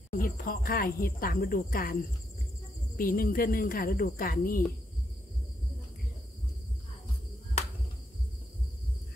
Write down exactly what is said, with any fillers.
เห็ดเพาะค่ะเห็ดตามฤดูกาลปีหนึ่งเท่านึงค่ะฤดูกาลนี้